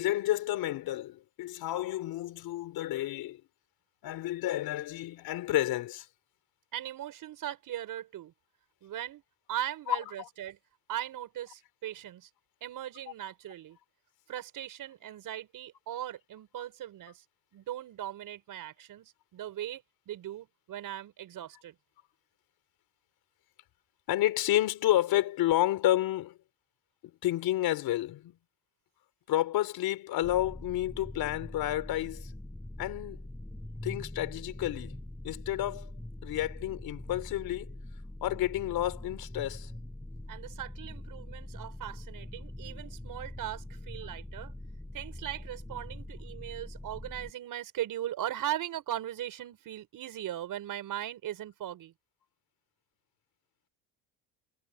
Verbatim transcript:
isn't just a mental, it's how you move through the day and with the energy and presence. And emotions are clearer too. When I am well rested, I notice patience emerging naturally. Frustration, anxiety, or impulsiveness don't dominate my actions the way they do when I am exhausted. And it seems to affect long term thinking as well. Proper sleep allow me to plan, prioritize, and think strategically instead of reacting impulsively or getting lost in stress. And the subtle improvements are fascinating. Even small tasks feel lighter. Things like responding to emails, organizing my schedule, or having a conversation feel easier when my mind isn't foggy.